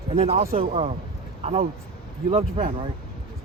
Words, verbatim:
And then also, uh, I know you love Japan, right?